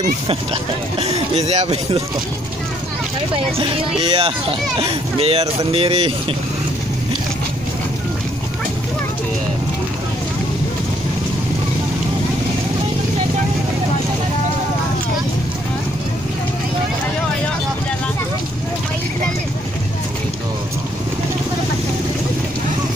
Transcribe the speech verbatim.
Ya siapa itu? Tapi bayar sendiri. Iya, bayar sendiri.